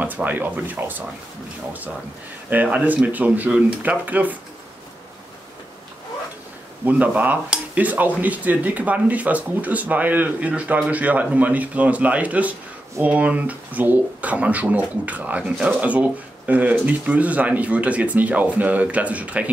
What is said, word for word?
Zwei, ja, würde ich auch sagen. Würde ich auch sagen. Äh, alles mit so einem schönen Klappgriff. Wunderbar. Ist auch nicht sehr dickwandig, was gut ist, weil Edelstahlgeschirr halt nun mal nicht besonders leicht ist. Und so kann man schon noch gut tragen. Ja? Also äh, nicht böse sein, ich würde das jetzt nicht auf eine klassische Trekking